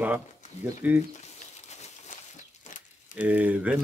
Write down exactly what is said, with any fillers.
γιατί ε, δεν